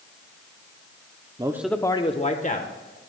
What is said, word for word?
Most of the party was wiped out.